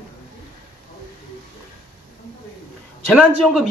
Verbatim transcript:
재난지원금